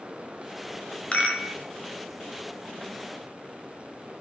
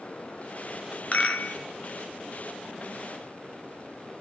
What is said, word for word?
(no speech)